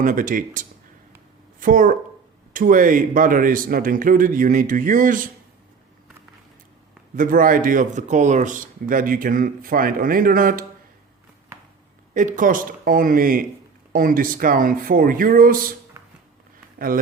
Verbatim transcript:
Bon appetit. For two A butter is not included, you need to use the variety of the colors that you can find on internet. It cost only on discount four euros.